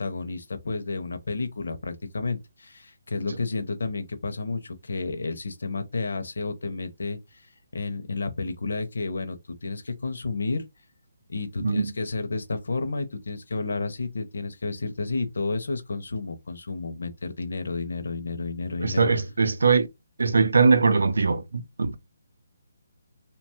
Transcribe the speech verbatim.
protagonista pues de una película prácticamente, que es lo que siento también que pasa mucho, que el sistema te hace o te mete en, en la película de que, bueno, tú tienes que consumir y tú tienes que ser de esta forma y tú tienes que hablar así, te tienes que vestirte así, y todo eso es consumo, consumo, meter dinero, dinero, dinero, dinero, dinero. Estoy, estoy, estoy tan de acuerdo contigo.